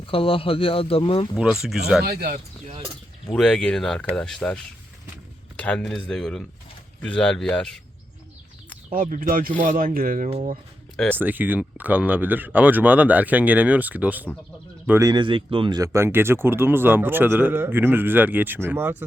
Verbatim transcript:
Allah hadi adamım. Burası güzel. Tamam, haydi artık ya. Buraya gelin arkadaşlar. Kendiniz de görün. Güzel bir yer. Abi bir daha Cuma'dan gelelim ama. Evet, aslında iki gün kalınabilir. Ama Cuma'dan da erken gelemiyoruz ki dostum. Böyle yine zevkli olmayacak. Ben gece kurduğumuz zaman bu çadırı günümüz güzel geçmiyor. Cumartesi